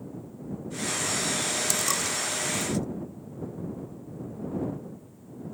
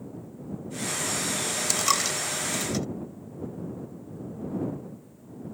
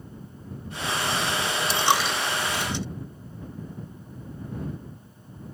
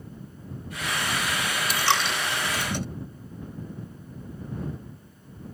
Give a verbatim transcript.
(no speech)